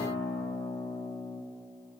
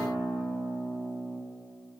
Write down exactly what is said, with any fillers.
(no speech)